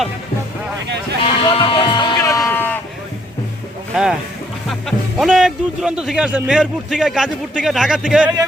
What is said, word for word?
হ্যাঁ, অনেক দূর দূরান্ত থেকে আসছেন, মেহেরপুর থেকে, গাজীপুর থেকে, ঢাকা থেকে,